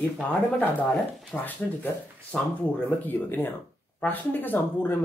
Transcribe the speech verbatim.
ඒ පාඩමට අදාළ ප්‍රශ්න ටික සම්පූර්ණයෙන්ම කියවගෙන යනවා. ප්‍රශ්න ටික සම්පූර්ණයෙන්ම